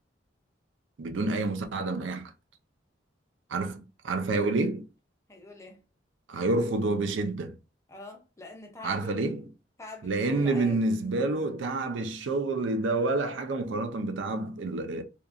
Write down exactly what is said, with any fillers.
بدون اي مساعده من اي حد. عارف عارف هيقول ايه؟ هيقول ايه؟ هيرفض وبشده. اه، لان تعب عارفه ال- ليه؟ تعب الشغل لان اقل. بالنسبه له تعب الشغل ده ولا حاجه مقارنه بتعب ال-